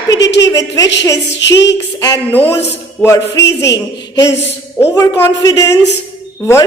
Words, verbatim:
rapidity with which his cheeks and nose were freezing, his overconfidence were